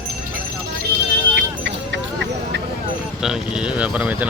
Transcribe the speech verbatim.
మొత్తానికి వ్యాపారం అయితే